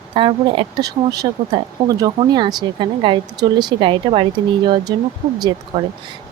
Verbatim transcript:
তারপরে একটা সমস্যা কোথায়, ও যখনই আসে এখানে গাড়িতে চললে সে গাড়িটা বাড়িতে নিয়ে যাওয়ার জন্য খুব জেদ করে।